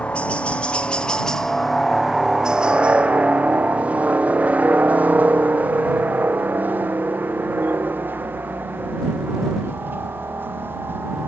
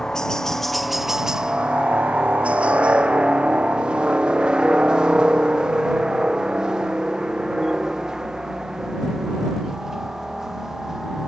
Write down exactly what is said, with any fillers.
(no speech)